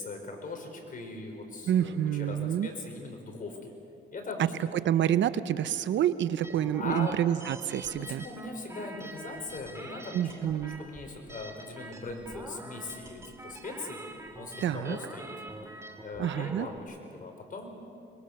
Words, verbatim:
С картошечкой, вот с э, кучей разных Мгм. специй именно в духовке. Это А это обычно какой-то маринад у тебя свой или такой им А, импровизация всегда? обычно у меня всегда импровизазация. Маринад обычно, потому что у Мгм. меня есть вот, а, определенный бренд, э, смеси типа специй, он слегка Так. острый, э, я его Ага. обычно беру. А потом